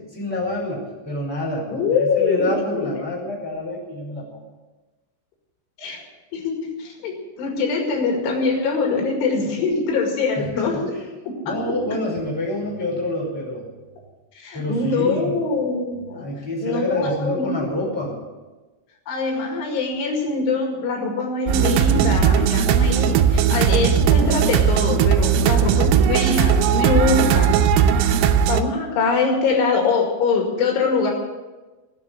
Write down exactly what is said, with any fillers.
sin lavarla, pero nada, a ustedes se le da por lavarla cada vez que yo me la pongo. Tú quieres tener también los olores del centro, ¿cierto? No, bueno, se me pega uno que otro olor, pero, pero sí, no, hay que ser no, agradecido con la ropa. Además, allá en el centro la ropa no es linda, allá no hay, allá encuentras de todo, pero la ropa es buena, me gusta. Vamos acá a este lado, o, o ¿qué otro lugar?